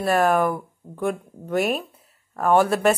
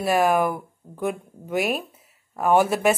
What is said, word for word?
in a good way. All the best.